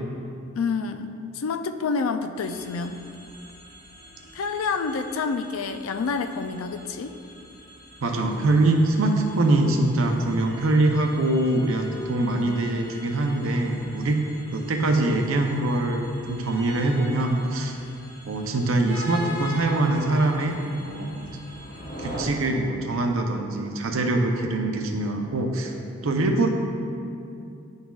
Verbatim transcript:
음, 스마트폰에만 붙어 있으면 편리한데 참 이게 양날의 검이다, 그치? 맞아. 편리, 스마트폰이 진짜 분명 편리하고 우리한테 도움 많이 돼주긴 하는데, 우리 여태까지 얘기한 걸 좀 정리를 해보면, 어, 진짜 이 스마트폰 사용하는 사람의 어, 규칙을 정한다든지 자제력을 기르는 게 중요하고, 또 일부